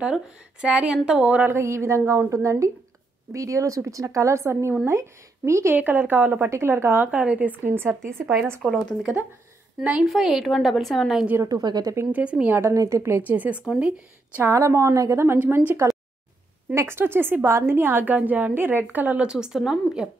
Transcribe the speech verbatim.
తీసుకుంటారు. శారీ అంతా ఓవరాల్గా ఈ విధంగా ఉంటుందండి. వీడియోలో చూపించిన కలర్స్ అన్నీ ఉన్నాయి. మీకు ఏ కలర్ కావాలో పర్టికులర్గా ఆ కలర్ అయితే స్క్రీన్ షాట్ తీసి పైన స్క్రోల్ అవుతుంది కదా nine five eight one double seven nine zero two five అయితే పింక్ చేసి మీ ఆర్డర్ని అయితే ప్లేస్ చేసేసుకోండి. చాలా బాగున్నాయి కదా, మంచి మంచి కలర్. నెక్స్ట్ వచ్చేసి బాందిని ఆర్గాంజా అండి, రెడ్ కలర్లో చూస్తున్నాం.